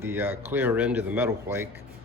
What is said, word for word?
the uh, clear end of the metal flake